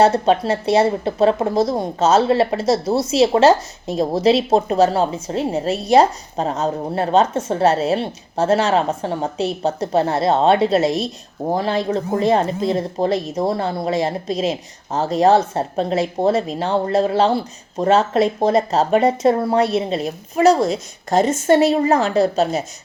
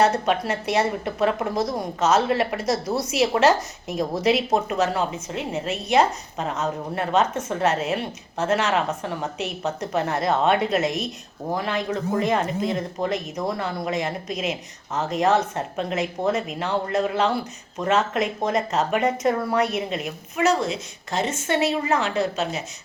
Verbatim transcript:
அது பட்டணத்தையாவது விட்டு புறப்படும் போது உங்கள் கால்களில் படிந்த தூசியை கூட நீங்கள் உதறி போட்டு வரணும் அப்படின்னு சொல்லி நிறையா அவர் இன்னொரு வார்த்தை சொல்கிறாரு. பதினாறாம் வசனம் மத்தேயு பத்து பதினாறு, ஆடுகளை ஓநாய்களுக்குள்ளே அனுப்புகிறது போல இதோ நான் உங்களை அனுப்புகிறேன். ஆகையால் சர்ப்பங்களைப் போல வினா உள்ளவர்களாகவும் புறாக்களைப் போல கபடற்றவருமாய் இருங்கள். எவ்வளவு கரிசனையுள்ள ஆண்டவர் பாருங்க.